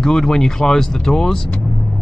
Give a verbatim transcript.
good when you close the doors.